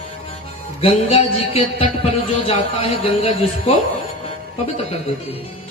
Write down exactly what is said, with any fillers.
गंगा जी के तट पर जो जाता है गंगा जी उसको पवित्र कर देती है।